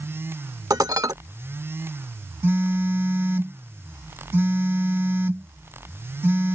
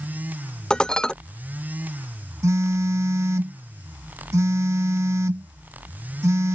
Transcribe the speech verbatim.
(no speech)